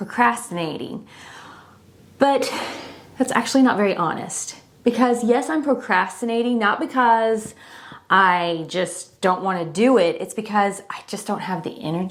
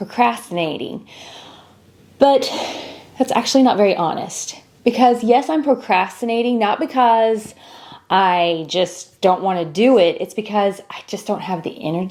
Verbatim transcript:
procrastinating. But that's actually not very honest, because yes, I'm procrastinating, not because I just don't want to do it. It's because I just don't have the energy.